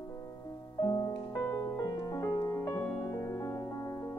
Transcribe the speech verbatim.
(no speech)